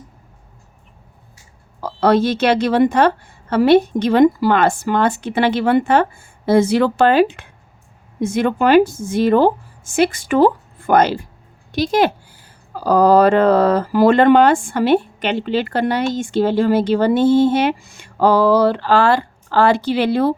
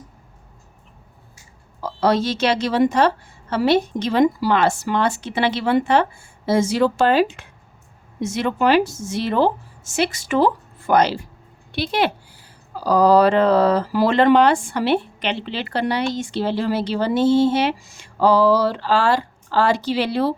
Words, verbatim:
और ये क्या गिवन था हमें, गिवन मास, मास कितना गिवन था, zero point zero point zero six to five, ठीक है। और मोलर मास हमें कैलकुलेट करना है, इसकी वैल्यू हमें गिवन नहीं है। और आर आर की वैल्यू